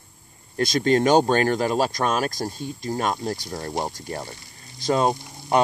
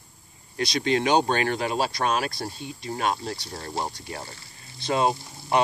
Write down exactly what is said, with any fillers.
It should be a no-brainer that electronics and heat do not mix very well together. So